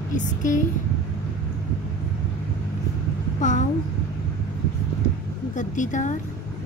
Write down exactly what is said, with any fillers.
इसके पाँव गद्दीदार